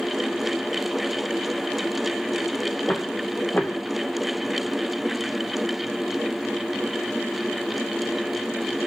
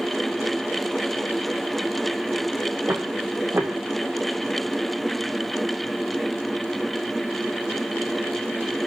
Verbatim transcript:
(no speech)